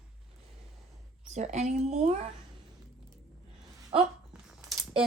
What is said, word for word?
Is there any more? Oh,